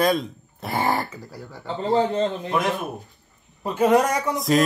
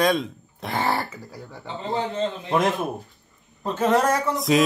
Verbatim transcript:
Él. Ah, que le cayó caca. Por eso. ¿Por qué no era cuando... Sí.